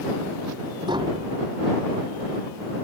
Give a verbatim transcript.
(no speech)